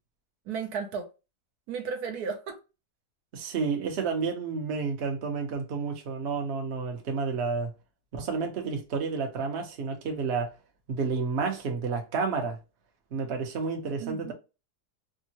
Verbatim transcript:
Me encantó. Mi preferido. Sí, ese también me encantó, me encantó mucho. No, no, no, el tema de la, no solamente de la historia y de la trama, sino que de la, de la imagen, de la cámara. Me pareció muy interesante. Ujú.